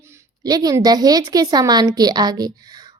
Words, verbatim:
लेकिन दहेज के सामान के आगे